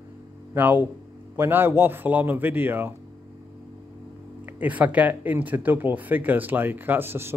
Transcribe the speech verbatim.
Now, when I waffle on a video, if I get into double figures, like that's just